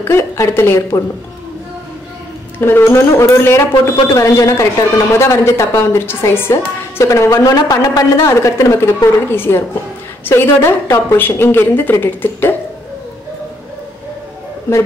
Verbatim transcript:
அடுத்த லேயர் போடணும். நம்ம இது ஒன்று ஒன்று ஒரு ஒரு லேயராக போட்டு போட்டு வரைஞ்சோன்னா கரெக்டாக இருக்கும். நம்ம தான் வரைஞ்ச தப்பாக வந்துருச்சு சைஸு. ஸோ இப்போ நம்ம ஒன்று ஒன்றா பண்ண பண்ண தான் அதுக்கடுத்து நமக்கு இது போடுறதுக்கு ஈஸியாக இருக்கும். ஸோ இதோட டாப் போர்ஷன் இங்கேருந்து த்ரெட் எடுத்துகிட்டு